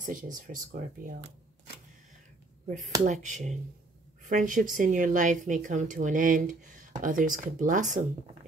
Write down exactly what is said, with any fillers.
Messages for Scorpio. Reflection. Friendships in your life may come to an end. Others could blossom